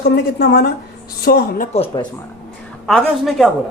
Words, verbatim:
हमने कितना माना, सौ हमने कॉस्ट प्राइस माना। आगे उसने क्या बोला,